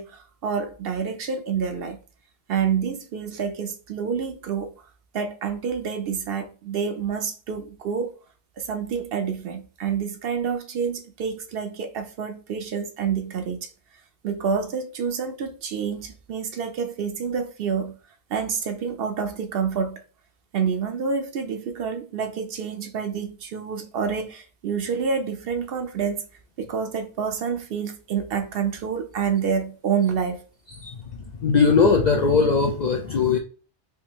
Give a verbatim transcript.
or direction in their life. And this feels like a slowly grow that until they decide they must to go something a different. And this kind of change takes like a effort, patience, and the courage, because the chosen to change means like a facing the fear and stepping out of the comfort. And even though if the difficult like a change by the choose or a usually a different confidence, because that person feels in a control and their own life. Do you know the role of uh, choice?